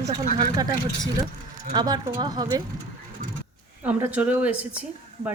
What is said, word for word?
তখন ধান কাটা হচ্ছিল, আবার পোয়া হবে। আমরা চলেও এসেছি।